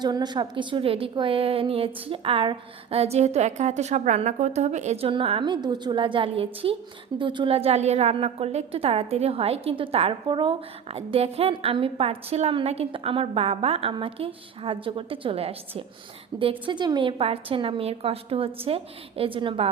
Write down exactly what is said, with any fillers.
জন্য সব কিছু রেডি করে নিয়েছি। আর যেহেতু একা হাতে সব রান্না করতে হবে এজন্য আমি দু চুলা জ্বালিয়েছি। দু চুলা জ্বালিয়ে রান্না করলে একটু তাড়াতাড়ি হয়, কিন্তু তারপরও দেখেন আমি পারছিলাম না, কিন্তু আমার বাবা আমাকে সাহায্য করতে চলে আসছে। দেখছে যে মেয়ে পারছে না, মেয়ের কষ্ট হচ্ছে, এজন্য বাবা